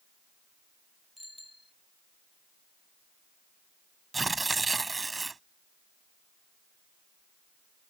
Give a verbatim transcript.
(no speech)